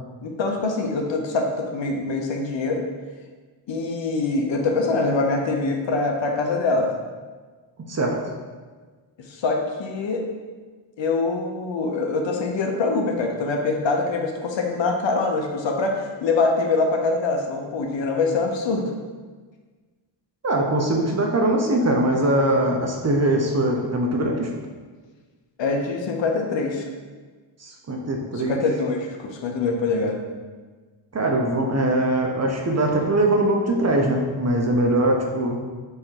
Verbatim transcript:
Então, tipo assim, eu tô, tu sabe que eu tô meio, meio sem dinheiro e eu tô pensando em levar minha T V pra, pra casa dela. Certo. Só que eu, eu tô sem dinheiro pra Uber, cara. Eu tô meio apertado, eu queria ver se tu consegue me dar uma carona, tipo, só pra levar a T V lá pra casa dela. Senão, pô, o dinheiro vai ser um absurdo. Ah, eu consigo te dar carona sim, cara, mas a, essa T V aí sua é muito grande? É de cinquenta e três. cinquenta e dois, desculpa, cinquenta e dois polegadas. Cara, eu vou, é, acho que dá até pra levar no banco de trás, né? Mas é melhor, tipo,